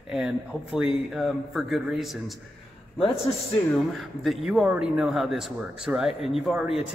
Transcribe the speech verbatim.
and hopefully um, for good reasons. Let's assume that you already know how this works, right? And you've already attended